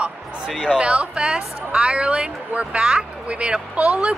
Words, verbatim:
City Hall. Belfast, Ireland, we're back. We made a full loop